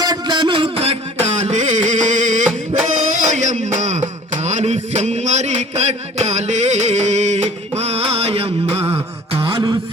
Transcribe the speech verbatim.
రోడ్లను కట్టాలే ఓయమ్మ కాలుష్యం మరి కట్టాలే మాయమ్మ కాలుష్యం